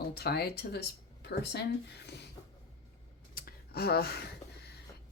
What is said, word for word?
tied to this person. Uh,